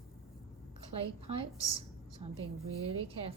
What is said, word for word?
clay pipes, so I'm being really careful